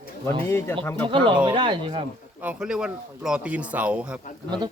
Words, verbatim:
วันนี้จะทำกับ มันก็หล่อไม่ได้สิครับอ๋อเขาเรียกว่าหล่อตีนเสาครับมันต้อง